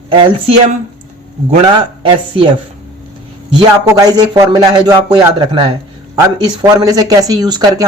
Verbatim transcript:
LCM गुणा HCF, ये आपको गाइज एक फॉर्मूला है जो आपको याद रखना है। अब इस फॉर्मूले से कैसे यूज करके